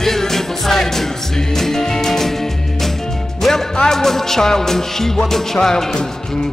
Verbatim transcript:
beautiful sight to see. Well, I was a child and she was a child in the kingdom